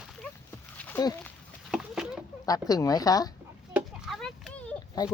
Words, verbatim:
ตัดถึงไหมคะ